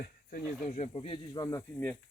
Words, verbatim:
Co nie zdążyłem powiedzieć wam na filmie,